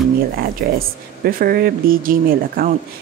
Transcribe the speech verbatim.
email address, preferably Gmail account.